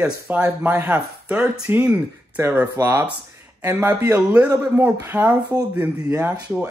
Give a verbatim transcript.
P S five might have thirteen teraflops and might be a little bit more powerful than the actual